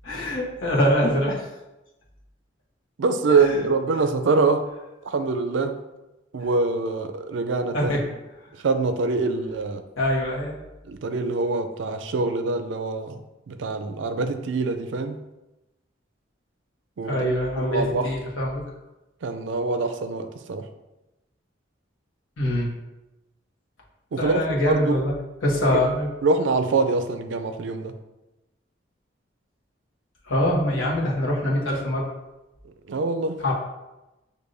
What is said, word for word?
أزرق. بس ربنا سترها الحمد لله، ورجعنا تاني. أيوه. خدنا طريق ال- أيوه أيوه. الطريق اللي هو بتاع الشغل ده، اللي هو بتاع العربيات التقيلة دي، فاهم؟ أيوه وطلعنا على حبيت البحر. التقيلة فاهمك. كان هو ده أحسن وقت الصراحة. أمم. وفي لا الآخر لا جامد برضو والله قصة. ر- رحنا على الفاضي أصلا الجامعة في اليوم ده. اه ما يا عم ده احنا رحنا مئة ألف مرة. اه والله. حق.